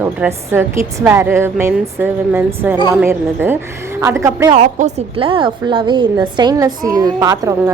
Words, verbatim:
So dress, kids வேரு, men's, விமென்ஸு எல்லாமே இருந்தது. அதுக்கப்புறம் ஆப்போசிட்டில் ஃபுல்லாகவே இந்த ஸ்டெயின்லெஸ் ஸ்டீல் பாத்திரங்க